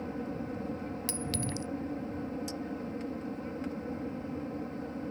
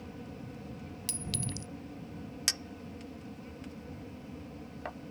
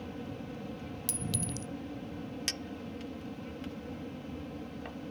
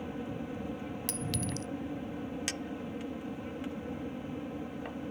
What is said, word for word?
(no speech)